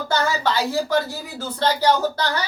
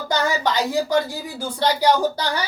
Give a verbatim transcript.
होता है बाह्य परजीवी, दूसरा क्या होता है